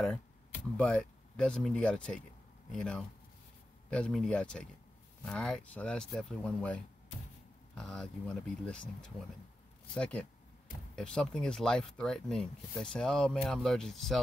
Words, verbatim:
but doesn't mean you got to take it, you know. Doesn't mean you got to take it. All right, so that's definitely one way uh, you want to be listening to women. Second, if something is life-threatening, if they say, oh, man, I'm allergic to cell